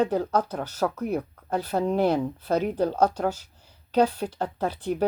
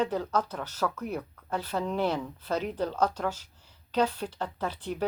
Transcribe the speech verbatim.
فريد الأطرش شقيق الفنان فريد الأطرش كافة الترتيبات